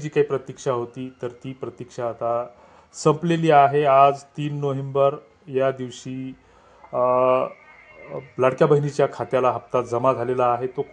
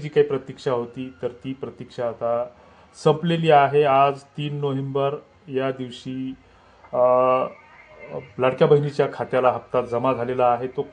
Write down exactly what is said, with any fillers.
जी काही प्रतीक्षा होती तर ती प्रतीक्षा आता संपलेली आहे। आज तीन नोव्हेंबर या दिवशी लाडक्या बहिणीच्या खात्याला हप्ता जमा झालेला आहे। तो